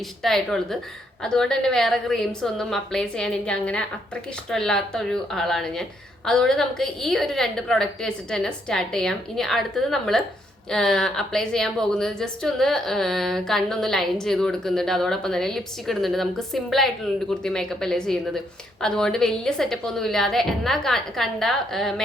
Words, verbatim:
ഇഷ്ടമായിട്ടുള്ളത്. അതുകൊണ്ട് തന്നെ വേറെ ക്രീംസ് ഒന്നും അപ്ലൈ ചെയ്യാൻ എനിക്ക് അങ്ങനെ അത്രയ്ക്ക് ഇഷ്ടമില്ലാത്ത ഒരു ആളാണ് ഞാൻ. അതുകൊണ്ട് നമുക്ക് ഈ ഒരു രണ്ട് പ്രോഡക്റ്റ് വെച്ചിട്ട് തന്നെ സ്റ്റാർട്ട് ചെയ്യാം. ഇനി അടുത്തത് നമ്മൾ അപ്ലൈ ചെയ്യാൻ പോകുന്നത് ജസ്റ്റ് ഒന്ന് കണ്ണൊന്ന് ലൈൻ ചെയ്ത് കൊടുക്കുന്നുണ്ട്, അതോടൊപ്പം തന്നെ ലിപ്സ്റ്റിക് ഇടുന്നുണ്ട്. നമുക്ക് സിമ്പിൾ ആയിട്ടുള്ളൊരു കുർത്തി മേക്കപ്പ് അല്ലേ ചെയ്യുന്നത്, അതുകൊണ്ട് വലിയ സെറ്റപ്പ് ഒന്നും ഇല്ലാതെ എന്നാൽ കണ്ട